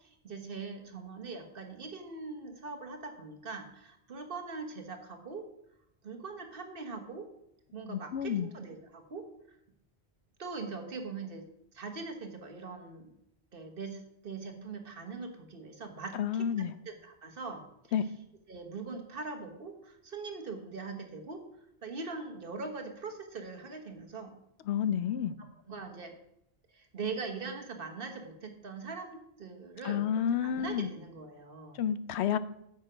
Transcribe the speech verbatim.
이제 제 점원은 약간 일 인 사업을 하다 보니까 물건을 제작하고 물건을 판매하고 뭔가 음. 마케팅도 내가 하고 또 인제 어떻게 보면 이제 자진해서 인제 막 이런 게 내 제 내 제품의 반응을 보기 위해서 마켓 아 같은 네. 데 나가서 네. 이제 물건도 팔아 보고 손님도 응대하게 되고 막 이런 여러 가지 프로세스를 하게 되면서 아 네. 아 뭔가 인제 내가 일하면서 만나지 못했던 사람들을 이렇게 만나게 아. 되는 거예요. 좀 다양